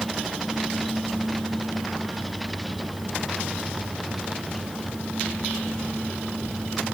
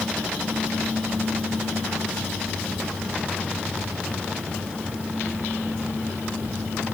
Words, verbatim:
(no speech)